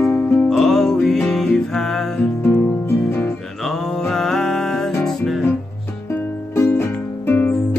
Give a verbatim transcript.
all we've had and all that's next.